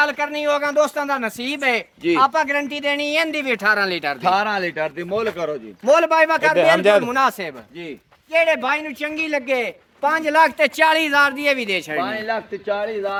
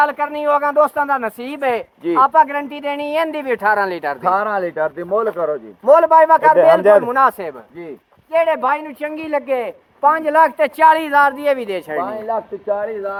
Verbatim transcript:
ਗੱਲ ਕਰਨੀ ਹੋਗਾ ਦੋਸਤਾਂ ਦਾ ਨਸੀਬ ਹੈ ਆਪਾਂ ਗਾਰੰਟੀ ਦੇਣੀ ਇਹਦੀ ਵੀ ਅਠਾਰਾਂ ਲੀਟਰ ਦੀ ਅਠਾਰਾਂ ਲੀਟਰ ਦੀ ਮੁੱਲ ਕਰੋ ਜੀ ਮੁੱਲ ਬਾਈ ਵਾ ਕਰ ਦੇ ਮੁਨਾਸਿਬ ਜੀ ਜਿਹੜੇ ਭਾਈ ਨੂੰ ਚੰਗੀ ਲੱਗੇ पांच लाख ते चालीस हजार दिए भी दे छड़े पांच लाख ते चालीस हजार